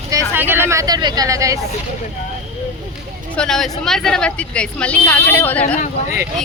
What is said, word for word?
Guys ಹಾಗೆಲ್ಲ ಮಾತಾಡ್ಬೇಕಲ್ಲ guys. So ನಾವು ಸುಮಾರು ಜನ ಬರ್ತಿದ್ ಗೈಸ್. ಮಲ್ಲಿಕ ಆ ಕಡೆ ಹೋದಾಳ.